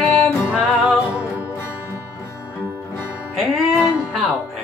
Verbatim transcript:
And how? And how?